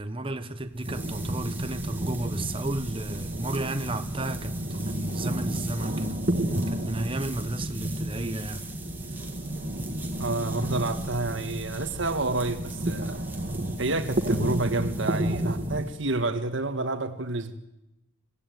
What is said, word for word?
المرة اللي فاتت دي كانت تعتبر تاني تجربة، بس أول مرة يعني لعبتها كانت من زمن الزمن كده، كانت من أيام المدرسة الابتدائية يعني. اه برضه لعبتها يعني انا لسه لعبها قريب بس آه، هي كانت تجربة جامدة يعني لعبتها كتير بعد كده دايما بلعبها كل اسبوع.